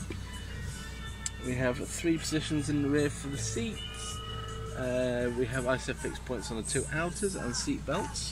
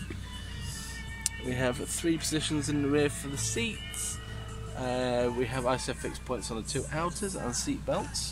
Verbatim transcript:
We have three positions in the rear for the seats. Uh, we have ISOFIX points on the two outers and seat belts.